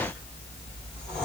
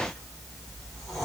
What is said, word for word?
(no speech)